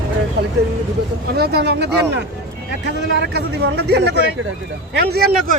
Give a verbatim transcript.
খালি ঢুকে তো আমরা দেন না এক খাতা দিলে আরেক খাতা দিব আমরা দেন না কই এম দেন না কই